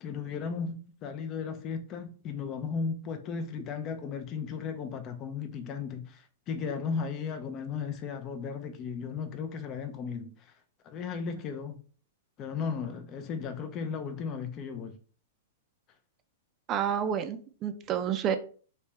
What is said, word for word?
que nos hubiéramos salido de la fiesta y nos vamos a un puesto de fritanga a comer chinchurria con patacón y picante, que quedarnos ahí a comernos ese arroz verde que yo no creo que se lo hayan comido. Tal vez ahí les quedó, pero no, no, ese ya creo que es la última vez que yo voy. Ah, bueno, entonces